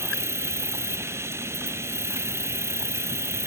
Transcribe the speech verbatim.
(no speech)